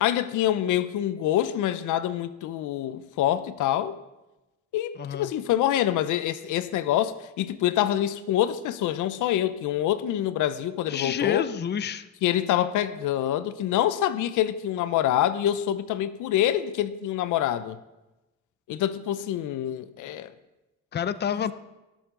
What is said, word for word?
Ainda tinha meio que um gosto, mas nada muito forte e tal. E, uhum. tipo assim, foi morrendo. Mas esse, esse negócio... E, tipo, ele tava fazendo isso com outras pessoas, não só eu. Tinha um outro menino no Brasil, quando ele voltou. Jesus! Que ele tava pegando, que não sabia que ele tinha um namorado. E eu soube também por ele que ele tinha um namorado. Então, tipo assim... É... O cara tava